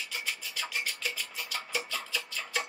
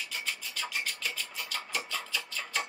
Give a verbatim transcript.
(no speech)